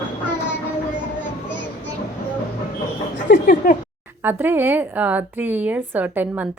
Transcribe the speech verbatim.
ಆದರೆ three years ten month